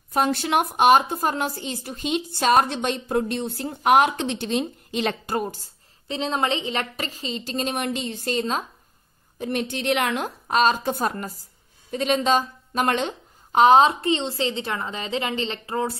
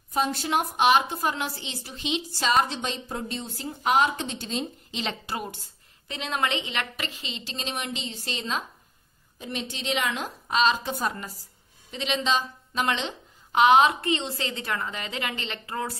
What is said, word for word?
Function of arc furnace is to heat charge by producing arc between electrodes. പിന്നെ നമ്മൾ electric ഹീറ്റിങ്ങിന് വേണ്ടി use ചെയ്യുന്ന ഒരു മെറ്റീരിയൽ ആണ് ആർക്ക് ഫർണസ്. ഇതിലെന്താ നമ്മൾ ആർക്ക് യൂസ് ചെയ്തിട്ടാണ്, അതായത് രണ്ട് ഇലക്ട്രോഡ്സ്